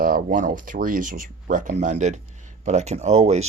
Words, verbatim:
uh, one oh threes was recommended, but I can always